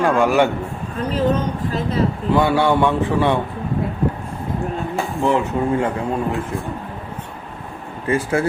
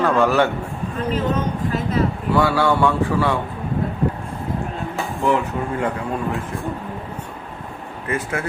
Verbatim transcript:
না ভালো লাগবে মা, নাও মাংস নাও, বল শর্মিলা কেমন হয়েছে টেস্টটা?